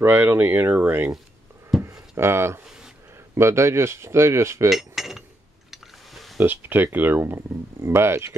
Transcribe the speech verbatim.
right on the inner ring. Uh, but they just they just fit this particular batch.